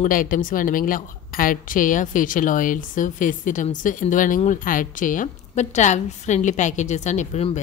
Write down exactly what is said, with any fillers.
കൂടെ ഐറ്റംസ് വേണമെങ്കിൽ ആഡ് ചെയ്യാം. ഫേഷ്യൽ ഓയിൽസ്, ഫേസ് സിറംസ് എന്ത് വേണമെങ്കിലും ആഡ് ചെയ്യാം. ബട്ട് ട്രാവൽ ഫ്രണ്ട്ലി പാക്കേജസ് ആണ് എപ്പോഴും